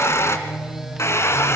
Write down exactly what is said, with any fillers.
(no speech)